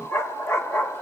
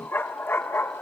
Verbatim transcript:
(no speech)